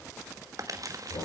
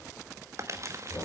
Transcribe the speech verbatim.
(no speech)